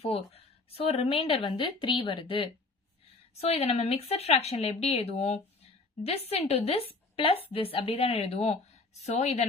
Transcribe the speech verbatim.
Four. So remainder வந்து three வருது. So இதை நம்ம மிக்சட் ஃப்ராக்ஷனில் எப்படி எழுதுவோம்? This into this plus this அப்படி தானே எழுதுவோம். ஸோ இதை